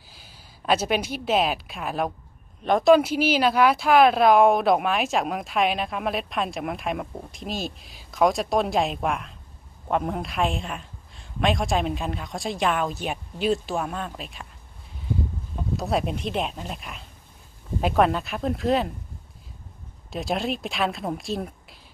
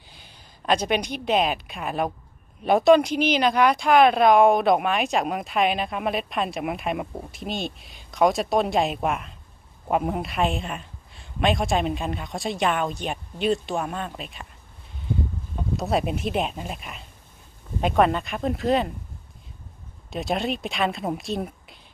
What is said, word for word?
อาจจะเป็นที่แดดค่ะเราเราต้นที่นี่นะคะถ้าเราดอกไม้จากเมืองไทยนะคะเมล็ดพันธุ์จากเมืองไทยมาปลูกที่นี่เขาจะต้นใหญ่กว่ากว่าเมืองไทยค่ะไม่เข้าใจเหมือนกันค่ะเขาจะยาวเหยียดยืดตัวมากเลยค่ะต้องใส่เป็นที่แดดนั่นแหละค่ะไปก่อนนะคะเพื่อนๆเดี๋ยวจะรีบไปทานขนมจีน